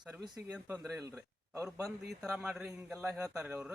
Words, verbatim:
ಸರ್ವಿಸಿಗೆ ಏನು ತೊಂದರೆ ಇಲ್ರಿ. ಅವ್ರು ಬಂದು ಈ ತರ ಮಾಡ್ರಿ ಹಿಂಗೆಲ್ಲ ಹೇಳ್ತಾರ್ರಿ. ಅವ್ರು